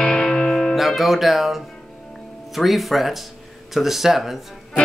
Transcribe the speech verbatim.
Now go down three frets to the seventh.